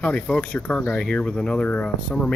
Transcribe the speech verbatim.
Howdy folks, your car guy here with another uh, summer